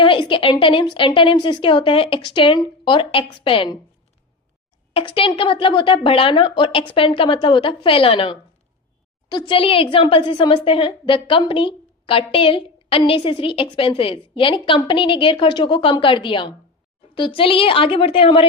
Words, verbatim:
इसके antonyms, antonyms इसके होते हैं एक्सटेंड और एक्सपेंड। एक्सटेंड का मतलब होता है बढ़ाना और एक्सपेंड का मतलब होता है फैलाना। तो चलिए एग्जांपल से समझते हैं। The company curtailed unnecessary expenses, यानी कंपनी ने गैर खर्चों को कम कर दिया। तो चलिए आगे बढ़ते हैं हमारे